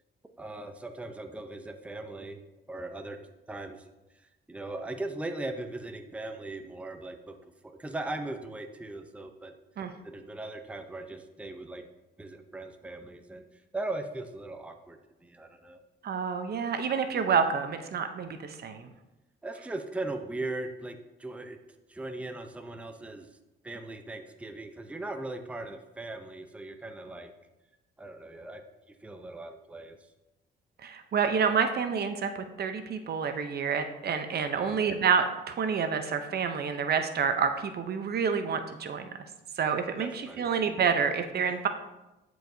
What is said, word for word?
Uh, sometimes I'll go visit family, or other t- times, you know, I guess lately I've been visiting family more, like, but before, because I, I moved away too, so, but Mm. there's been other times where I just stay with like visit friends' families, and that always feels a little awkward to me. I don't know. Oh, yeah. Even if you're welcome, it's not maybe the same. That's just kind of weird, like join, joining in on someone else's family Thanksgiving, because you're not really part of the family, so you're kind of like, I don't know, I, you feel a little out of place. Well, you know, my family ends up with thirty people every year, and, and, and only about twenty of us are family, and the rest are, are people we really want to join us. So if it That's makes you feel funny. any better, if they're invited,